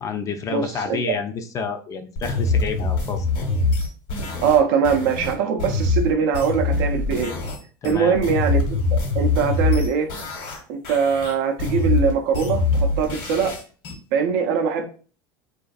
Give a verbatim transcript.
عندي فراخ بس بص عادية، يعني لسه يعني فراخ لسه جايبها طازة. اه تمام ماشي، هتاخد بس الصدر منها هقول لك هتعمل فيه ايه. المهم تمام. يعني انت انت هتعمل ايه. انت هتجيب المكرونه تحطها تتسلق، فاهمني انا بحب